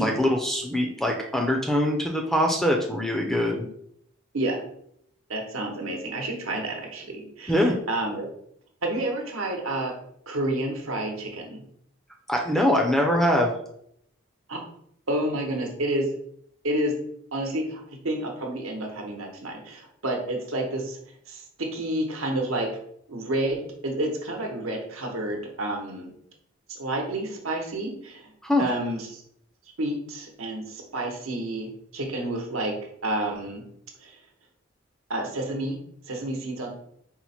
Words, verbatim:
like little sweet like undertone to the pasta. It's really good. Yeah, that sounds amazing. I should try that actually. Yeah. Um, have you ever tried uh, Korean fried chicken? I, no, I've never have. Oh my goodness, it is. It is honestly. I think I'll probably end up having that tonight. But it's like this sticky kind of like red. it- It's kind of like red covered, um, slightly spicy, Huh. um, s- sweet and spicy chicken with like um, uh, sesame sesame seeds on